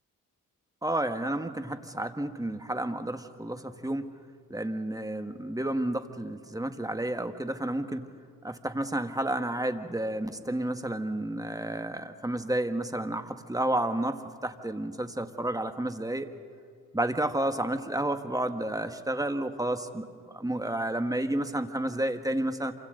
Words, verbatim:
آه، يعني أنا ممكن حتى ساعات ممكن الحلقة ما أقدرش أخلّصها في يوم، لإن بيبقى من ضغط الالتزامات اللي عليّا أو كده، فأنا ممكن أفتح مثلًا الحلقة أنا قاعد مستني مثلًا خمس دقايق مثلًا حاطط القهوة على النار، ففتحت المسلسل أتفرّج على خمس دقايق، بعد كده خلاص عملت القهوة، فباقعد أشتغل وخلاص ب م لمّا ييجي مثلًا خمس دقايق تاني مثلًا